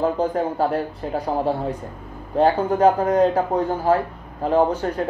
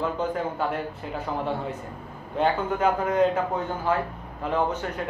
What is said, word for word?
করেছে এবং তাদের সেটা সমাধান হয়েছে। তো এখন যদি আপনাদের এটা প্রয়োজন হয় তাহলে অবশ্যই সেটা